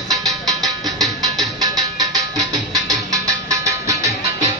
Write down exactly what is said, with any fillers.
(no speech)